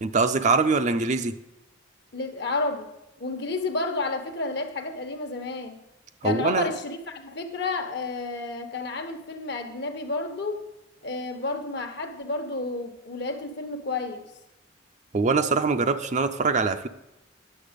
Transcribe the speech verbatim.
انت قصدك عربي ولا انجليزي؟ ل- عربي وانجليزي برضو على فكرة، أنا لقيت حاجات قديمة زمان. كان هو عمر انا الشريف على فكرة، آه كان عامل فيلم أجنبي برضو، آه برضو مع حد برضو، ولقيت الفيلم كويس. هو انا صراحه ما جربتش ان انا اتفرج على افلام